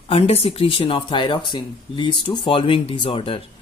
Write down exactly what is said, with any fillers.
Under secretion of thyroxine leads to following disorder: